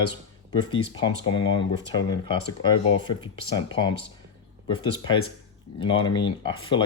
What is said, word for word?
As with these pumps going on with Totaling the Classic, over fifty percent pumps with this pace, you know what I mean? I feel like